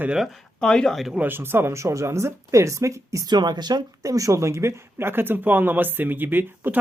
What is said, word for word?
detaylara ayrı ayrı ulaşım sağlamış olacağınızı belirtmek istiyorum arkadaşlar. Demiş olduğum gibi mülakatın puanlama sistemi gibi bu